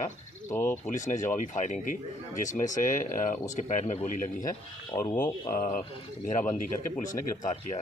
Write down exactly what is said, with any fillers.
तो पुलिस ने जवाबी फायरिंग की, जिसमें से उसके पैर में गोली लगी है और वो घेराबंदी करके पुलिस ने गिरफ्तार किया है।